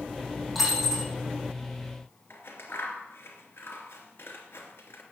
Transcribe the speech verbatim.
(no speech)